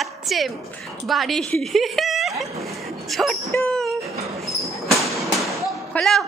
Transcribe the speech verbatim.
যাচ্ছে বাড়ি ছোট্ট হলো।